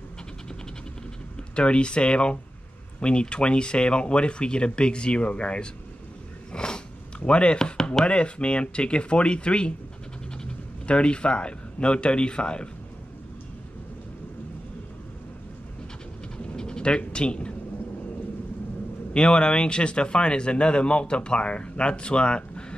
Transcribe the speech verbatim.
thirty sable. We need twenty sable. What if we get a big zero, guys? What if, what if, man? Ticket forty-three. thirty-five. No thirty-five. thirteen. You know what I'm anxious to find is another multiplier. That's what